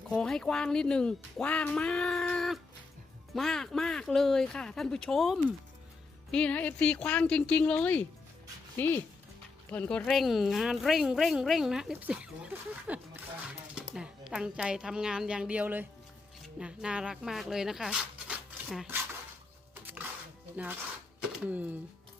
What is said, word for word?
ขอให้กว้างนิดนึงกว้างมากมากมากเลยค่ะท่านผู้ชมนี่นะเอฟซีกว้างจริงๆเลยนี่เพิ่นก็เร่งงานเร่งเร่งเร่งนะเอฟซีนะตั้งใจทำงานอย่างเดียวเลยนะน่ารักมากเลยนะคะนะนะอืม